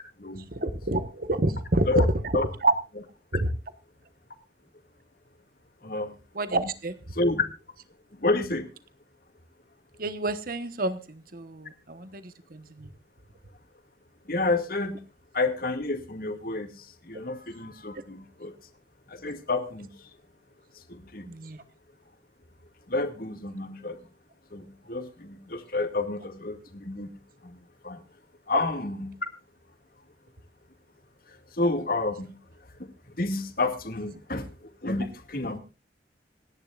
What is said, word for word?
Uh, What did you say? so, what do you say? Yeah, you were saying something, so I wanted you to continue. Yeah, I said I can hear from your voice. You're not feeling so good, but I said it happens. It's okay. Yeah. Life goes on naturally. So just be, just try as much as well to be good and be fine. Um. So um, this afternoon we'll be talking about